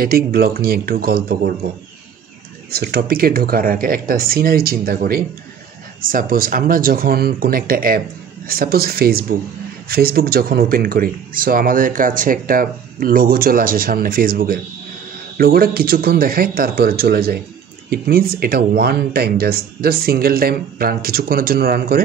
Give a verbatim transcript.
Static block নিয়ে একটু গল্প করব। সো টপিকে ঢোকার আগে একটা সিনারি চিন্তা করি। সাপোজ আমরা যখন কোনো একটা অ্যাপ, সাপোজ ফেসবুক ফেসবুক যখন ওপেন করি, সো আমাদের কাছে একটা লোগো চলে আসে সামনে ফেসবুকের। লোগোটা কিছুক্ষণ দেখায়, তারপরে চলে যায়। ইট মিনস এটা one time just just single time run কিছুক্ষণের জন্য রান করে,